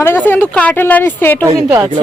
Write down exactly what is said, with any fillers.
আমাদের কাছে কিন্তু কাটলারি সেটও কিন্তু আছে।